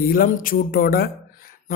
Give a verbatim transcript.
இளம் சூட்டோட